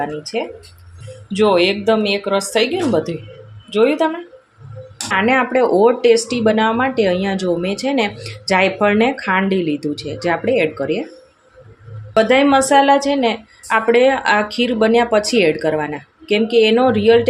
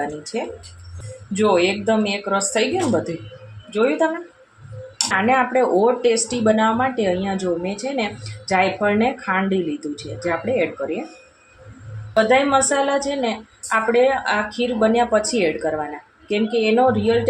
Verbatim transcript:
છે જો એકદમ એક રસ થઈ ગયું ને બધું જોયું તમે। આને આપણે ઓર ટેસ્ટી બનાવવા માટે અહીંયા જો મેં છે ને જાયફળને ખાંડી લીધું છે જે આપણે એડ કરીએ। બધાય મસાલા છે ને આપણે આ ખીર બન્યા પછી એડ કરવાના કેમ કે એનો રિયલ